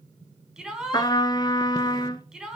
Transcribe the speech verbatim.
Get off! Get off!